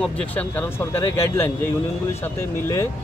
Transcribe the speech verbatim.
objection, কারণ সরকারের guideline যে ইউনিয়নগুলির সাথে মিলে